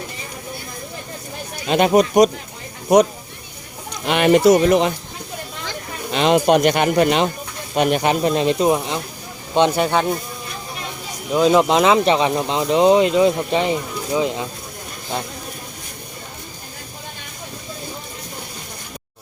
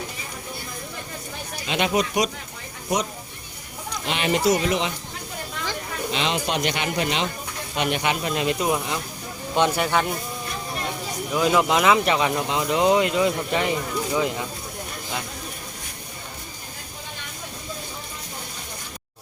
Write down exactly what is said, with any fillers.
อ่ะถ้าพุดพุดพุดอ่าไม่ตู้ไปลูกอ่ะเอาตอนใช้คันเพิ่นเอาตอนใช้คันเพิ่นไม่ตู้เอาตอนใช้คันโดยนบเอาน้ำเจ้ากันนบเอาโดยโดยขอบใจโดยเอาไป